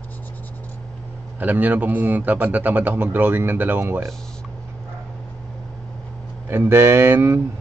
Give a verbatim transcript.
Alam nyo na po kung tamad na tamad ako mag-drawing ng dalawang wire. And then